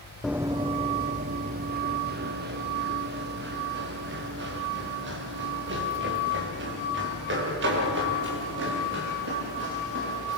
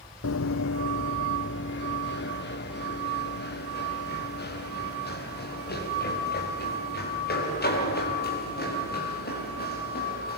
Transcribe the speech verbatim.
(no speech)